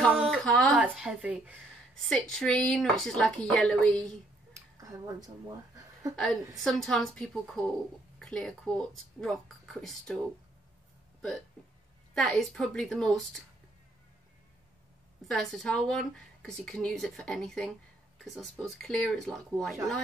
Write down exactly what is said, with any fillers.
Tonka. That's heavy. Citrine, which is like a yellowy. I have one somewhere. And sometimes people call clear quartz rock crystal, but that is probably the most versatile one because you can use it for anything. Because I suppose clear is like white light.